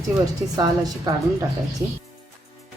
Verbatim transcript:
ती वरची साल अशी काढून टाकायची.